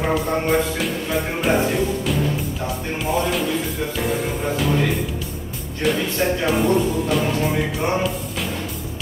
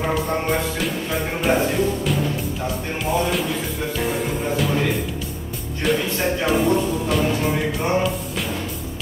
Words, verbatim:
para usar no U F C que vai ter no Brasil. Tá tendo o maior rebuliço desse U F C que vai ter no Brasil aí. Dia vinte e sete de agosto, vou estar no americano.